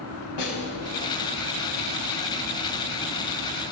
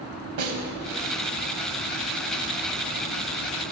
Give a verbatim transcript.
(no speech)